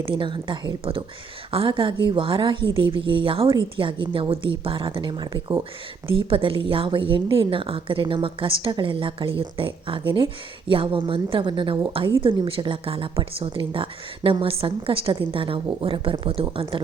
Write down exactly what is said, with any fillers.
ದಿನ ಅಂತ ಹೇಳ್ಬೋದು. ಹಾಗಾಗಿ ವಾರಾಹಿ ದೇವಿಗೆ ಯಾವ ರೀತಿಯಾಗಿ ನಾವು ದೀಪಾರಾಧನೆ ಮಾಡಬೇಕು, ದೀಪದಲ್ಲಿ ಯಾವ ಎಣ್ಣೆಯನ್ನು ಹಾಕಿದ್ರೆ ನಮ್ಮ ಕಷ್ಟಗಳೆಲ್ಲ ಕಳೆಯುತ್ತೆ, ಹಾಗೆಯೇ ಯಾವ ಮಂತ್ರವನ್ನು ನಾವು ಐದು ನಿಮಿಷಗಳ ಕಾಲ ಪಠಿಸೋದ್ರಿಂದ ನಮ್ಮ ಸಂಕಷ್ಟದಿಂದ ನಾವು ಹೊರಬರ್ಬೋದು ಅಂತ